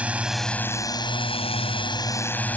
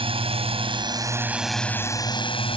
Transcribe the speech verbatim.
(no speech)